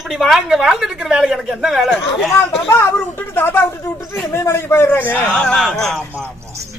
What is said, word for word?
இப்படி வாழ்ங்க வாழ்ந்துட்டு இருக்கிற வேலை எனக்கு என்ன வேலை? அவரு விட்டுட்டு தாத்தா விட்டுட்டு விட்டுட்டு எம்ஏ வேலைக்கு போயிடுறாங்க.